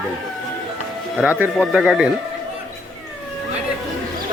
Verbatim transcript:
রাতের পদ্মা গার্ডেন